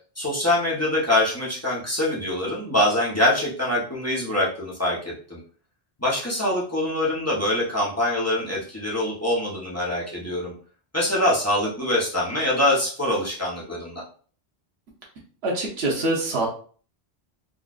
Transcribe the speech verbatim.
Sosyal medyada karşıma çıkan kısa videoların bazen gerçekten aklımda iz bıraktığını fark ettim. Başka sağlık konularında böyle kampanyaların etkileri olup olmadığını merak ediyorum. Mesela sağlıklı beslenme ya da spor alışkanlıklarında. Açıkçası